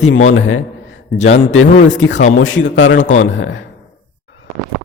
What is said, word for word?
मौन है। जानते हो इसकी खामोशी का कारण कौन है?